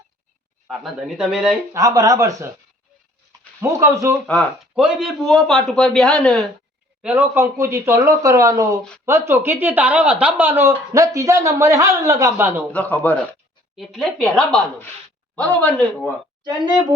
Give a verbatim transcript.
આટલા ધની તમે નહીં? હા બરાબર છે. હું કહું છું હા કોઈ બી બુઓ પાટ ઉપર બેહે ને પેલો કંકુથી ચોલ્લો કરવાનો, બસ ચોખીથી તારા વધાવવાનો ને ત્રીજા નંબરે હાલ લગાવવાનો. તો ખબર એટલે પહેરા બાનો બરોબર ને.